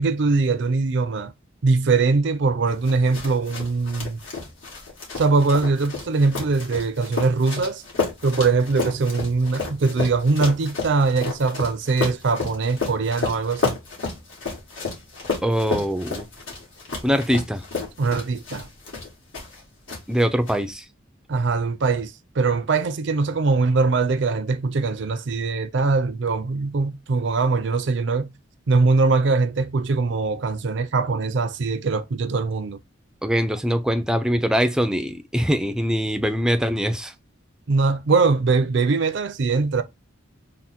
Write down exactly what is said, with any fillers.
que tú digas de un idioma diferente, por ponerte un ejemplo, un... O sea, por poner- yo te he puesto el ejemplo de, de canciones rusas, pero por ejemplo, yo que sé, un, que tú digas un artista, ya que sea francés, japonés, coreano, algo así, O un artista un artista, de otro país. ajá, de un país, pero un país así que no sea como muy normal de que la gente escuche canciones así de tal, yo, supongamos, yo no sé, yo no, no es muy normal que la gente escuche como canciones japonesas así de que lo escuche todo el mundo. Ok, entonces no cuenta Primitive Horizon ni, ni Baby Metal ni eso. No, bueno, Ba- Baby Metal sí entra.